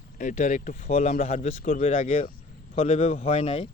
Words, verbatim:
এটার একটু ফল আমরা হারভেস্ট করব, এর আগে ফল এভাবে হয় নাই।